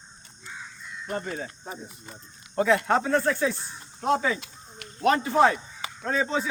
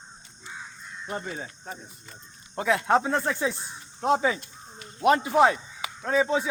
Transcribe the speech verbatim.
Okay, happiness exercise. Clapping. One to five. Ready, position.